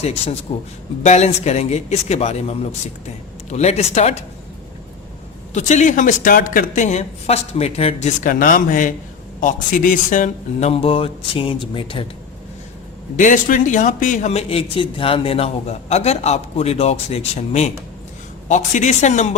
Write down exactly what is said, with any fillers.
Sections को balance करेंगे, इसके बारे में हम लोग सीखते हैं। तो लेट स्टार्ट। तो चलिए हम स्टार्ट करते हैं फर्स्ट मेथड, जिसका नाम है oxidation number change method. Dear student, यहाँ पे हमें एक चीज ध्यान देना होगा, अगर आपको रिडॉक्स रिएक्शन में ऑक्सीडेशन नंबर